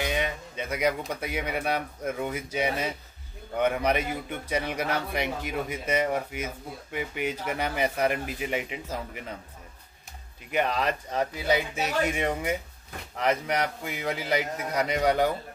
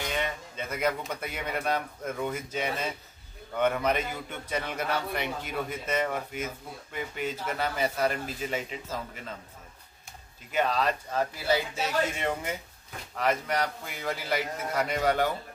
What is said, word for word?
जैसा कि आपको पता ही है, मेरा नाम रोहित जैन है और हमारे यूट्यूब चैनल का नाम फ्रैंकी रोहित है और फेसबुक पे पेज का नाम S R M DJ light and sound के नाम से है। ठीक है, आज आप ये लाइट देख ही रहे होंगे। आज मैं आपको ये वाली लाइट दिखाने वाला हूँ।